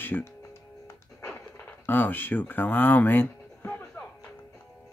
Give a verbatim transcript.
Shoot. Oh, shoot. Come on, man.